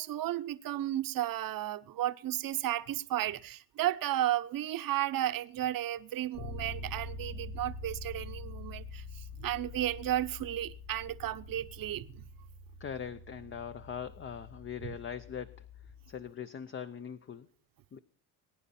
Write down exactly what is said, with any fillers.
soul becomes uh, what you say satisfied, that uh, we had uh, enjoyed every moment and we did not wasted any moment, and we enjoyed fully and completely. Correct, and our heart, uh, we realize that celebrations are meaningful